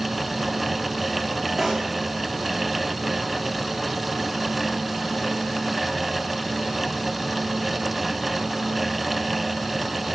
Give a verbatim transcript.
(no speech)